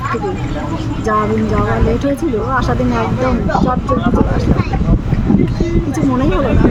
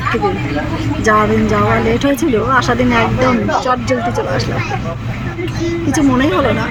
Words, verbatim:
থেকে যাওয়া দিন যাওয়া লেট হয়েছিল, আসার দিন একদম চট জলদি চলে আসলাম, কিছু মনেই হলো না।